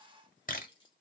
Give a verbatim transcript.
(no speech)